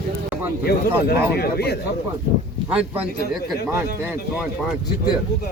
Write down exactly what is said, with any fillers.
પાંચ પાંચ એક જ પાંચ ત્રણ પાંચ સિત્તેર